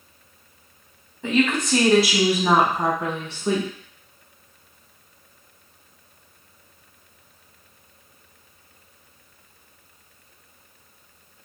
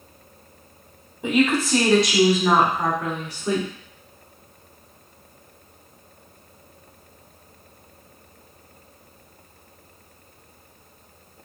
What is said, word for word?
but you could see that she was not properly asleep.